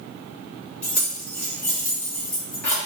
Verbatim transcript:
(no speech)